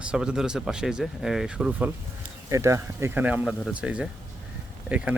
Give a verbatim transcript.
সবেদা ধরেছে পাশে, এই যে সরু ফল, এটা এখানে আমরা ধরেছে, এই যে এখানে